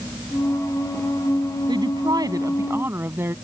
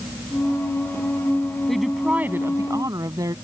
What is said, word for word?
They deprive it of the honor of their